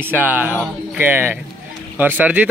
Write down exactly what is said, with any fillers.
Bisa, oke. और sir जी